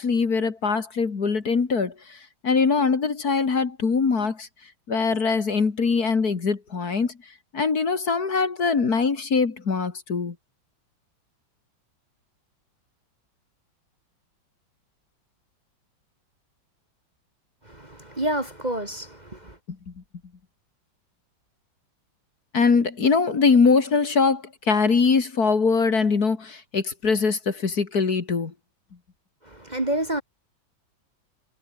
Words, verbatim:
tree where a past life bullet entered. And you know, another child had two marks, whereas entry and the exit points. And you know, some had the knife shaped marks too. Yeah, of course. And you know, the emotional shock carries forward and you know, expresses the physically too. And there is